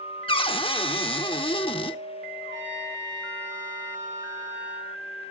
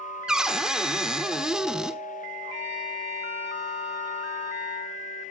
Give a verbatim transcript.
(no speech)